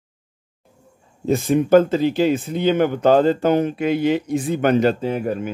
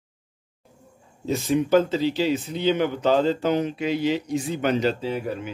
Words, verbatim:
ये सिंपल तरीके इसलिए मैं बता देता हूँ कि ये इजी बन जाते हैं घर में।